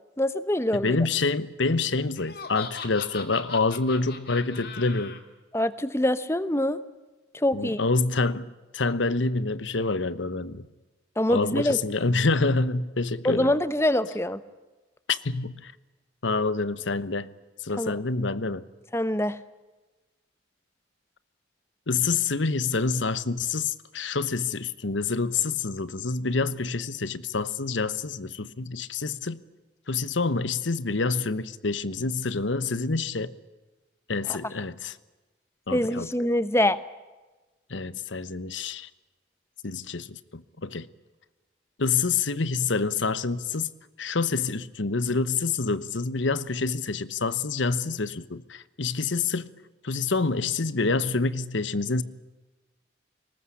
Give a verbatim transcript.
Nasıl Ya, bölüyorsun bir benim de? şeyim benim şeyim zayıf, artikülasyon. Ben ağzımı böyle çok hareket ettiremiyorum. Artikülasyon mu? Çok Imm, iyi. ağız tem tembelliği mi ne bir şey var galiba bende. Ama Ağzım güzel açasım okuyorsun. gelmiyor. Teşekkür O zaman da ederim. güzel okuyorsun. Sağ ol canım, sen de. Sıra Tamam. sende mi, bende mi? Sen de. Issız Sivrihisar'ın sarsıntısız şosesi üstünde zırıltısız sızıltısız bir yaz köşesi seçip sassız, cazsız ve susuz, içkisiz sırf sosisonla işsiz bir yaz sürmek isteyişimizin sırrını sizin işte eee, si evet, orada kaldık. Sezişinize. Evet, serzeniş. Sizce sustum. Okay. Issız Sivrihisar'ın sarsıntısız şosesi üstünde zırıltısız sızıltısız bir yaz köşesi seçip sassız, cazsız ve susuz, içkisiz sırf sosisonla işsiz bir yaz sürmek isteyişimizin